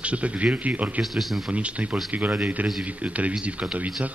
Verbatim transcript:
Skrzypek Wielkiej Orkiestry Symfonicznej Polskiego Radia i Telewizji w Katowicach